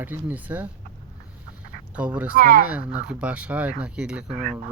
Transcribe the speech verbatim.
মাটির নিচে কবরস্থানে নাকি বাসায় নাকি এগুলো কোনো